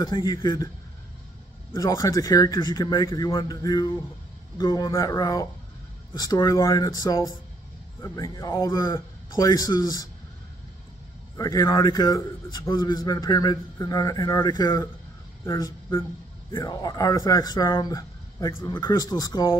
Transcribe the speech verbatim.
I think you could, there's all kinds of characters you can make if you wanted to do, go on that route. The storyline itself, I mean, all the places, like Antarctica, supposedly there's been a pyramid in Antarctica. There's been, you know, artifacts found, like from the Crystal Skull.